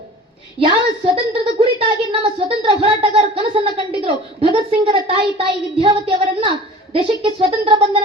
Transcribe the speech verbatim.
ಯಾವ ಸ್ವತಂತ್ರದ ಕುರಿತಾಗಿ ನಮ್ಮ ಸ್ವತಂತ್ರ ಹೋರಾಟಗಾರರು ಕನಸನ್ನ ಕಂಡಿದ್ರು, ಭಗತ್ ಸಿಂಗರ ತಾಯಿ ತಾಯಿ ವಿದ್ಯಾವತಿ ಅವರನ್ನ ದೇಶಕ್ಕೆ ಸ್ವತಂತ್ರ ಬಂದ